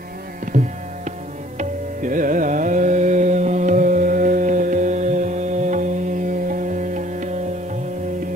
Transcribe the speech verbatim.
Yeah.